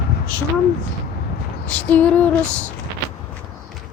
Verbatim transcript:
Şu an işte yürüyoruz.